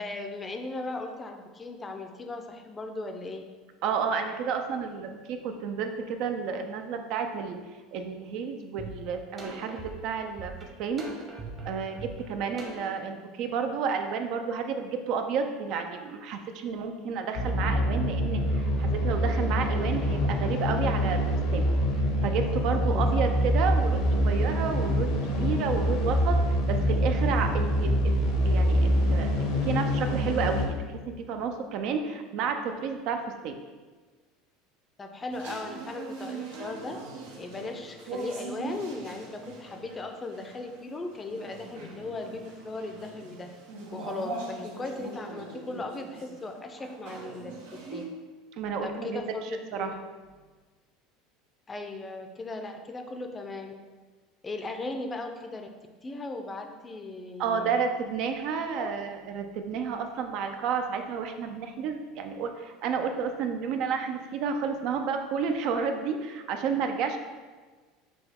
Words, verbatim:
آه، بما اننا بقى قلت على البوكيه، انت عملتيه بقى صحيح برضو ولا ايه؟ اه اه انا كده اصلا البوكيه كنت نزلت كده ال- النزله بتاعت ال- الهيلز وال او الحجز بتاع الفستان. آه جبت كمان ال- البوكيه برضو الوان برضو هاديه، بس جبته ابيض، يعني ما حسيتش ان ممكن ادخل معاه الوان، لان حسيت لو دخل معاه الوان هيبقى غريب قوي على الفستان. فجبته برضو ابيض كده، ورود صغيره ورود كبيره ورود وسط، بس في الاخر ع- ال- ال- ال- يعني ال- البوكيه نفسه شكله حلو قوي، يعني تحس ان في تناسق كمان مع التطريز بتاع الفستان. طب حلو قوي، انا فعلا كنت اقول الحوار ده. إيه، بلاش خليه الوان، يعني انت لو كنت حبيتي اصلا تدخلي فيه لون كان يبقى ذهبي، اللي هو البيبي فلور الذهبي ده وخلاص. لكن كويس ان انت عملتيه كله ابيض، تحسه اشيك مع الفستان. ما انا قلت طب ما كده نزلش فاضل بصراحه. ايه؟ ايوه كده، لا كده كله تمام. إيه الاغاني بقى وكده رتبتيها اه ده وبعتي؟ رتبناها رتبناها اصلا مع القاعه ساعتها واحنا بنحجز، يعني قل- انا قلت اصلا اليوم اللي انا هحجز فيه ده هخلص معاهم بقى كل الحوارات دي عشان ما ارجعش